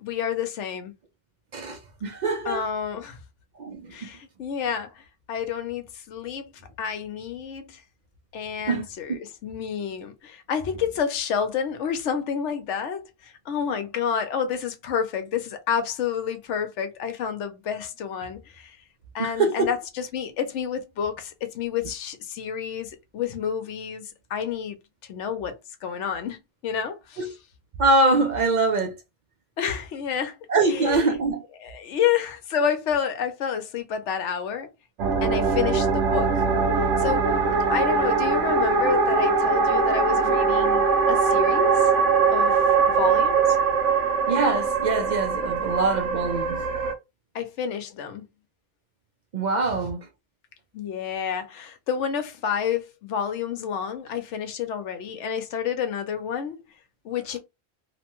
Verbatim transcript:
We are the same. um, yeah, I don't need sleep. I need answers. Meme. I think it's of Sheldon or something like that. Oh my god. Oh, this is perfect. This is absolutely perfect. I found the best one. and and that's just me. It's me with books, it's me with sh- series, with movies. I need to know what's going on, you know. Oh, I love it. Yeah. Yeah, so i fell i fell asleep at that hour, and I finished the book. So I don't know, do you remember that I told you that I was reading a series of volumes? Yes, yes, yes, of a lot of volumes. I finished them. Wow. Yeah, the one of five volumes long, I finished it already, and I started another one, which